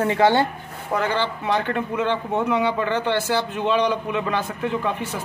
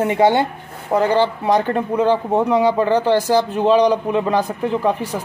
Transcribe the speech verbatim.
निकालें। और अगर आप मार्केट में कूलर आपको बहुत महंगा पड़ रहा है तो ऐसे आप जुगाड़ वाला कूलर बना सकते हैं जो काफ़ी सस्ता